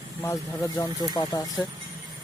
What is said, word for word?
মাছ ধরার যন্ত্রপাতি আছে।